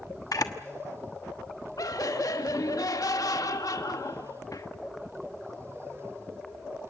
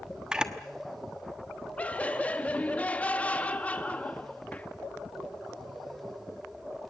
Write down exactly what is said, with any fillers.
(no speech)